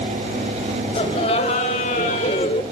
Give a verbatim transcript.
(no speech)